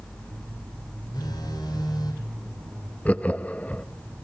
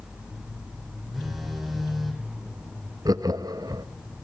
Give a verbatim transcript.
(no speech)